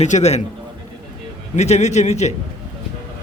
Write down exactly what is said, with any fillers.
নিচে দেখেন, নিচে নিচে নিচে